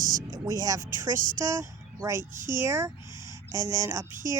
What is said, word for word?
We have Trista right here, and then up here